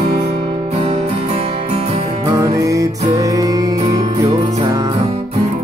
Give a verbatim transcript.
Honey, take your time.